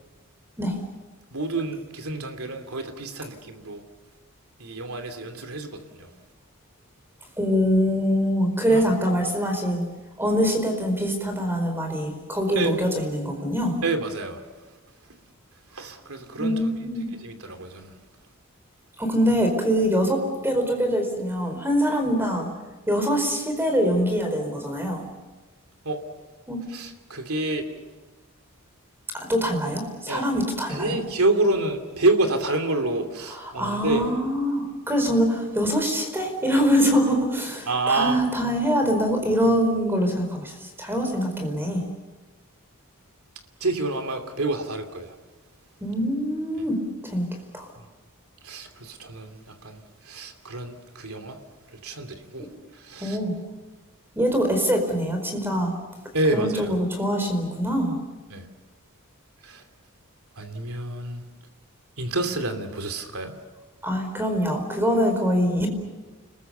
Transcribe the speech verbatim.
네. 모든 기승전결은 거의 다 비슷한 느낌으로 이 영화 안에서 연출을 해주거든요. 오, 그래서 아까 말씀하신 어느 시대든 비슷하다라는 말이 거기에 네. 녹여져 있는 거군요. 네, 맞아요. 그래서 그런 점이 되게 재밌더라고요, 저는. 어, 근데 그 여섯 개로 쪼개져 있으면 한 사람당 여섯 시대를 연기해야 되는 거잖아요. 어? 어? 그게... 아, 또 달라요? 사람이 또 달라요? 네, 기억으로는 배우가 다 다른 걸로 아는데 아, 그래서 저는 여섯 시대? 이러면서 아. 다, 다 해야 된다고? 이런 걸로 생각하고 있었어요. 잘못 생각했네. 제 기억으로는 아마 그 배우가 다 다를 거예요. 음, 재밌겠다. 그래서 저는 약간 그런 그 영화를 추천드리고. 오, 얘도 에스에프네요? 진짜 네, 그런 맞아요. 쪽으로 좋아하시는구나. 네. 아니면 인터스텔라는 보셨을까요? 아, 그럼요. 그거는 거의